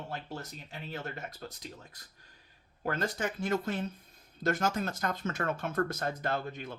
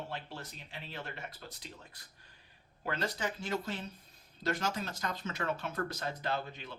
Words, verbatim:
don't like Blissey in any other decks but Steelix. Where in this deck, Nidoqueen, there's nothing that stops Maternal Comfort besides Dialga G